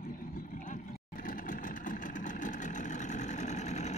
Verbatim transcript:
(no speech)